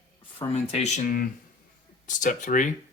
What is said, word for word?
fermentation step three.